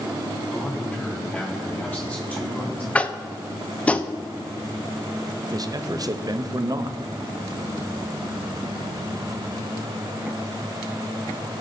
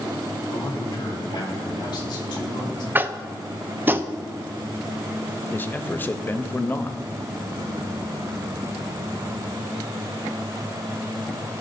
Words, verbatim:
His efforts at bend were not.